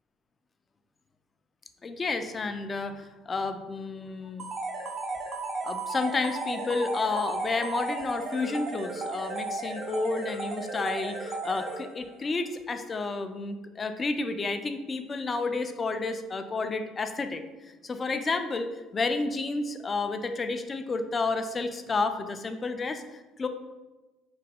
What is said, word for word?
Uh, yes, and uh, uh, mm, uh, sometimes people uh, wear modern or fusion clothes, uh, mixing old and new style. Uh, cre- it creates as um, uh, creativity. I think people nowadays called as uh, called it aesthetic. So, for example, wearing jeans uh, with a traditional kurta or a silk scarf with a simple dress.